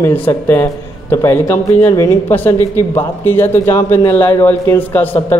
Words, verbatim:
मिल सकते हैं। तो पहली कंपनी विनिंग परसेंटेज की बात की जाए तो जहाँ पे नेल्लाई रॉयल किंग्स का सत्तर